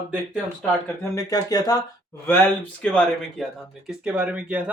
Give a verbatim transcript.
अब देखते हैं, हम स्टार्ट करते हैं। हमने क्या किया था, वेल्व्स के बारे में किया था। हमने किसके बारे में किया था,